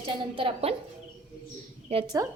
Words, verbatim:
त्याच्यानंतर आपण याचं